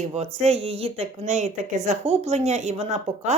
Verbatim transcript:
Це її так, в неї таке захоплення, і вона показує.